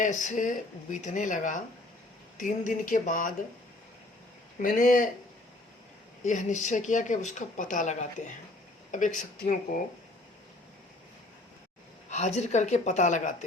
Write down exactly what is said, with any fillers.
ऐसे बीतने लगा। तीन दिन के बाद मैंने यह निश्चय किया कि उसका पता लगाते हैं। अब एक शक्तियों को हाजिर करके पता लगाते